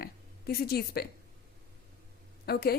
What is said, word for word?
किसी चीज़ पे, ओके।